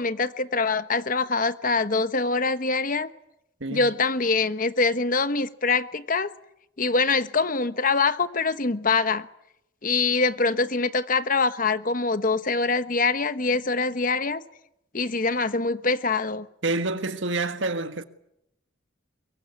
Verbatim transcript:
comentas que traba- has trabajado hasta doce horas diarias. Sí. Yo también estoy haciendo mis prácticas y bueno, es como un trabajo pero sin paga. Y de pronto sí me toca trabajar como doce horas diarias, diez horas diarias y sí se me hace muy pesado. ¿Qué es lo que estudiaste o en qué